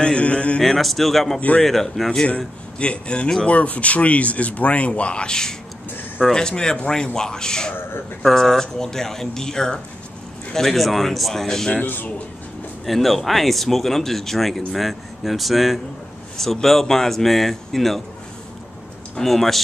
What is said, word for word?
And, and I still got my bread yeah. up, you know what I'm yeah. saying? Yeah, and the new so. word for trees is brainwash. Earl. Pass me that brainwash. Er. That's how it's going down. And the er. Niggas don't understand, man. And no, I ain't smoking, I'm just drinking, man. You know what I'm saying? So Bell Bonds, man, you know, I'm on my shit.